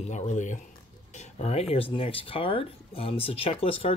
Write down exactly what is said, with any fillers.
Not really. All right, here's the next card. Um, it's a checklist card.